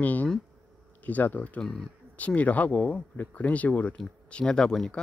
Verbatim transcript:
기자도 좀 취미로 하고 그런 식으로 좀 지내다 보니까